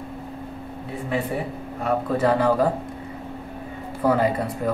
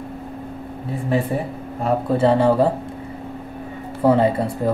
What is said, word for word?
जिसमें से आपको जाना होगा फ़ोन आइकन्स पे।